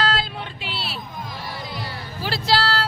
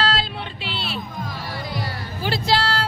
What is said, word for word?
मूर्ती पुढच्या